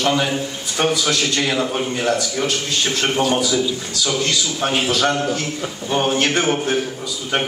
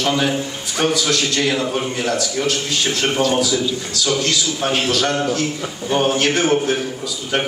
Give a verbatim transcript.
w to, co się dzieje na Woli Mielackiej. Oczywiście przy pomocy Sokisu, pani Bożenki, bo nie byłoby po prostu tego